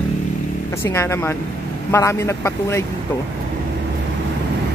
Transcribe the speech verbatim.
Kasi nga naman, marami nagpatunay dito